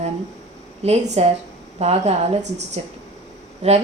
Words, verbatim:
లేదు సార్, బాగా ఆలోచించి చెప్పు. రవి